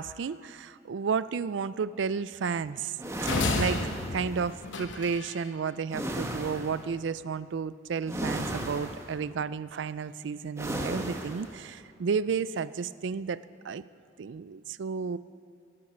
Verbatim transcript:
asking what do you want to tell fans, like kind of preparation what they have to do, or what you just want to tell fans about uh, regarding final season and everything. They were suggesting that I think so